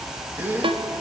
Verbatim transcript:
(no speech)